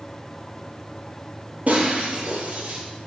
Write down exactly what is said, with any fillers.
(no speech)